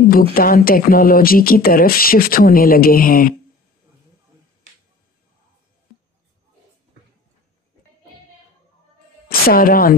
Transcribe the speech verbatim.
भुगतान टेक्नोलॉजी की तरफ शिफ्ट होने लगे हैं। सारांश